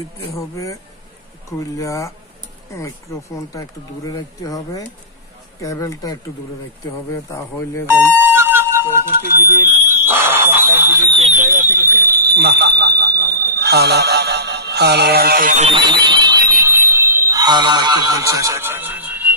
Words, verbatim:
দিতে হবে, খুললা মাইক্রোফোনটা একটু দূরে রাখতে হবে, কেবলটা একটু দূরে রাখতে হবে, তাহলে চৌষট্টি জিবির পঞ্চাশ জিবির পেন ড্রাইভ আছে কিছু না। Hello hello hello microphone